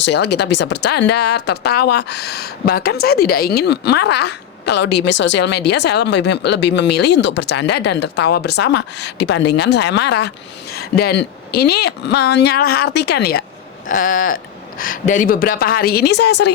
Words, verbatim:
sosial kita bisa bercanda, tertawa. Bahkan saya tidak ingin marah. Kalau di sosial media saya lebih, lebih memilih untuk bercanda dan tertawa bersama dibandingkan saya marah. Dan ini menyalahartikan ya. Uh, dari beberapa hari ini saya sering